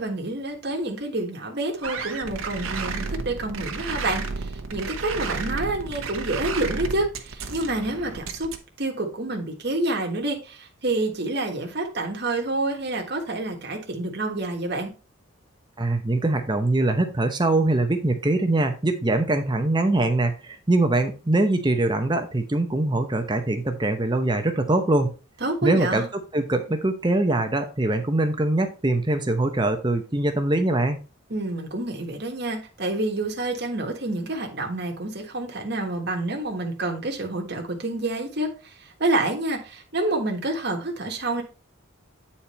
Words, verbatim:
Và nghĩ tới những cái điều nhỏ bé thôi cũng là một cầu một hình thức để cầu nguyện đó các bạn. Những cái cách mà bạn nói nghe cũng dễ áp dụng đó chứ. Nhưng mà nếu mà cảm xúc tiêu cực của mình bị kéo dài nữa đi, thì chỉ là giải pháp tạm thời thôi hay là có thể là cải thiện được lâu dài vậy bạn? À, những cái hoạt động như là hít thở sâu hay là viết nhật ký đó nha, giúp giảm căng thẳng ngắn hạn nè. Nhưng mà bạn, nếu duy trì đều đặn đó thì chúng cũng hỗ trợ cải thiện tâm trạng về lâu dài rất là tốt luôn. Tốt quá Nếu mà cảm nhở. xúc tiêu cực nó cứ kéo dài đó thì bạn cũng nên cân nhắc tìm thêm sự hỗ trợ từ chuyên gia tâm lý nha bạn. Ừ, mình cũng nghĩ vậy đó nha. Tại vì dù sao đi chăng nữa thì những cái hoạt động này cũng sẽ không thể nào mà bằng nếu mà mình cần cái sự hỗ trợ của chuyên gia ấy chứ. Với lại nha, nếu mà mình kết hợp hít thở sâu